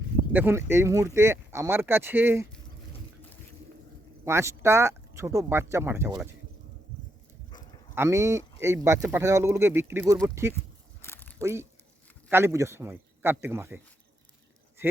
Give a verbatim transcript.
দেখুন এই মুহূর্তে আমার কাছে পাঁচটা ছোট বাচ্চা পাঁঠা ছাগল আছে। আমি এই বাচ্চা পাঁঠা ছাগলগুলোকে বিক্রি করব ঠিক ওই কালী পুজোর সময়, কার্তিক মাসে।